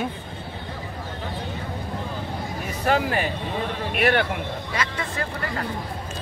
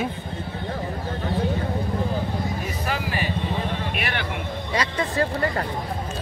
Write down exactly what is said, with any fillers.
এই সামনে এরকম একটা সেফ হলে